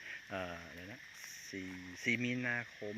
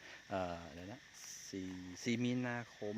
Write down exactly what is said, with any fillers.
เอ่ออะไรนะสี่สี่มีนาคม